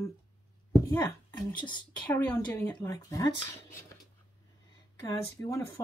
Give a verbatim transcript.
yeah, and just carry on doing it like that. Guys, if you want to follow